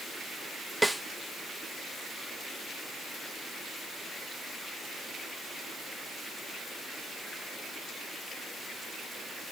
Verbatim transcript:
(no speech)